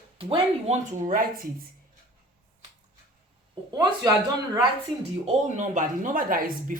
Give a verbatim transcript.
when you want to write it, once you are done writing the whole number, the number that is before